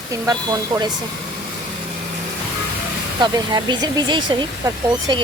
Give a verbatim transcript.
তিনবার ফোন করেছে, তবে হ্যাঁ বিজে বিজয়ী সহি পৌঁছে